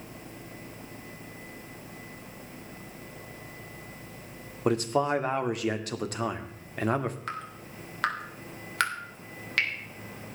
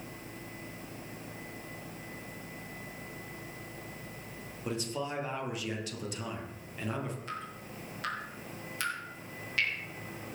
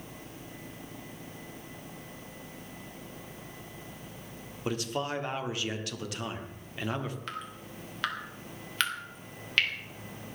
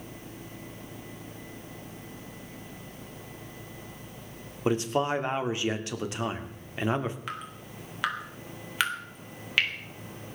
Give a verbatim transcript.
But it's five hours yet till the time, and I'm a